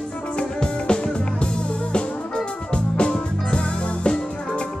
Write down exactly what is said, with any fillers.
(no speech)